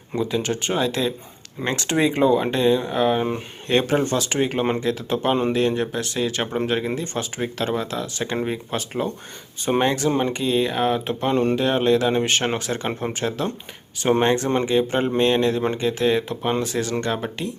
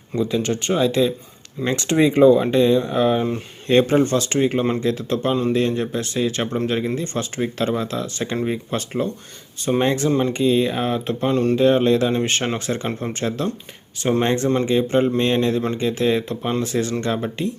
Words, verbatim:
గుర్తించవచ్చు. అయితే నెక్స్ట్ వీక్లో అంటే ఏప్రిల్ ఫస్ట్ వీక్లో మనకైతే తుఫాన్ ఉంది అని చెప్పేసి చెప్పడం జరిగింది. ఫస్ట్ వీక్ తర్వాత సెకండ్ వీక్ ఫస్ట్లో. సో మ్యాక్సిమం మనకి తుఫాన్ ఉందా లేదా అనే విషయాన్ని ఒకసారి కన్ఫర్మ్ చేద్దాం. సో మ్యాక్సిమం మనకి ఏప్రిల్ మే అనేది మనకైతే తుఫాన్ల సీజన్ కాబట్టి